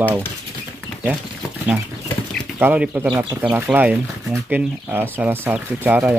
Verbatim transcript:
bau ya. Nah, kalau di peternak-peternak lain mungkin uh, salah satu cara